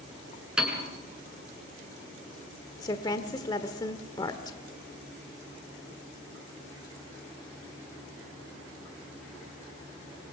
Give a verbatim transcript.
Sir Francis Levison, Bart.